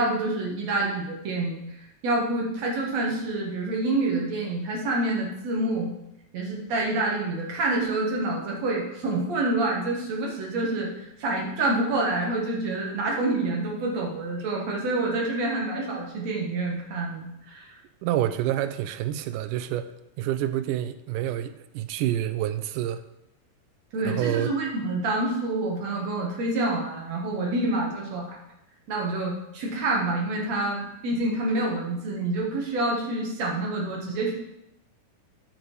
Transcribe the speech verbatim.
要不就是意大利的电影，要不它就算是比如说英语的电影，它下面的字幕也是带意大利语的，看的时候就脑子会很混乱，就时不时就是反应转不过来，然后就觉得哪种语言都不懂的状况，所以我在这边还蛮少去电影院看的。那我觉得还挺神奇的，就是你说这部电影没有一句文字。对，这就是为什么当初我朋友跟我推荐完，然后我立马就说，哎，那我就去看吧，因为它毕竟它没有文字，你就不需要去想那么多，直接